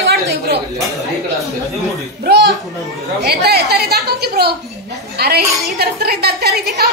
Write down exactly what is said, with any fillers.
Bro bro तरी दाखव की ब्रो. अरे इतर तरी दाखव.